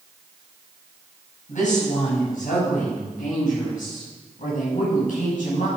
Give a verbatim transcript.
This one is ugly and dangerous, or they wouldn't cage him up